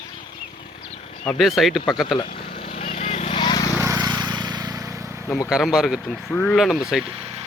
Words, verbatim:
அப்படியே சைட்டு பக்கத்தில் நம்ம கரம்பாருகத்து ஃபுல்லாக நம்ம சைட்டு